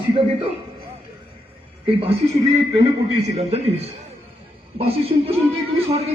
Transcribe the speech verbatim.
ছিল দিত এই বাসি শুনিয়ে প্রেমে পটিয়েছিলাম জানিস বাসি শুনতে শুনতে তুমি সরকার